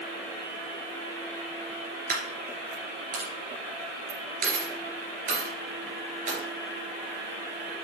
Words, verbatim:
(no speech)